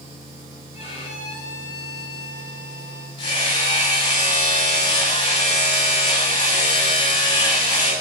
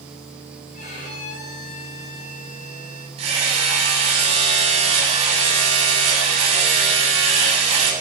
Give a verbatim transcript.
(no speech)